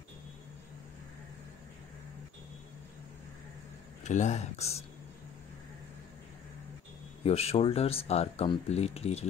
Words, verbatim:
Relax. Your shoulders are completely relaxed.